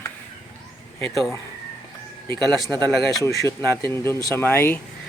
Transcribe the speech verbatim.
Ito, ikalas na talaga, isushoot natin dun sa may